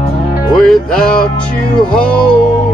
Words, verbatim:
without you hold